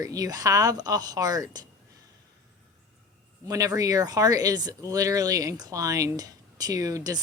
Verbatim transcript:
You have a heart. Whenever your heart is literally inclined to desire